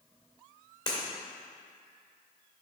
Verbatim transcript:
(no speech)